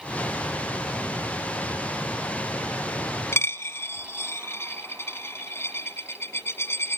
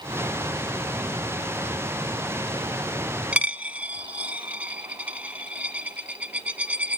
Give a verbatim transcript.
(no speech)